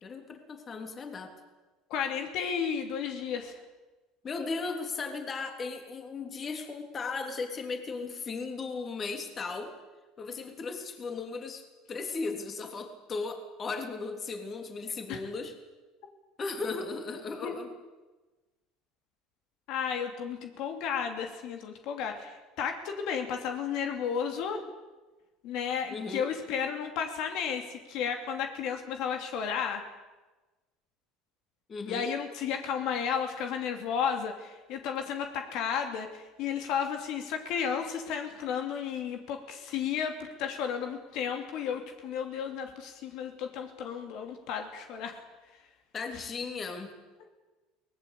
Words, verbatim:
Eu pra pensar, não sei a data. quarenta e dois dias. Meu Deus, você sabe dar em, em dias contados. Sei que você meteu um fim do mês tal. Mas você me trouxe, tipo, números precisos. Só faltou horas, minutos, segundos, milissegundos. Ai, eu tô muito empolgada, assim, eu tô muito empolgada. Tá que tudo bem, passava nervoso, né? Uhum. Que eu espero não passar nesse, que é quando a criança começava a chorar. Uhum. E aí eu não conseguia acalmar ela, eu ficava nervosa, eu tava sendo atacada, e eles falavam assim, sua criança está entrando em hipoxia porque tá chorando há muito tempo, e eu tipo, meu Deus, não é possível, mas eu tô tentando, ela não para de chorar. Tadinha.